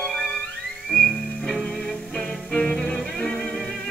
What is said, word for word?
(no speech)